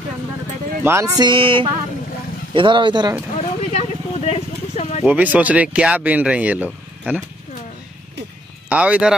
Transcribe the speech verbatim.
मानसी इधर आओ इधर आओ। और वो भी जाके कूद रहे हैं, इसको कुछ समझ वो भी सोच रहे क्या बीन रहे हैं ये लोग, है ना। आओ इधर।